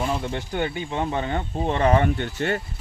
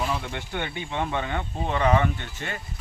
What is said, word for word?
One of the best variety இப்போ தான் பாருங்கள் பூ வர ஆரம்பிச்சிருச்சு.